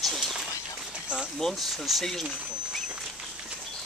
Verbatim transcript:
uh, months and seasons.